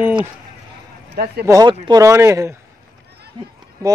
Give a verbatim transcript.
बहुत पुराने हैं।